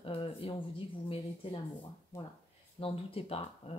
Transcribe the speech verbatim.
euh, et on vous dit que vous méritez l'amour. Voilà, n'en doutez pas. Euh,